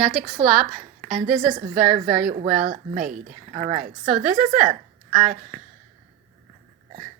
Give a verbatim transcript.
magnetic flap, and this is very, very well made. All right, so this is it. I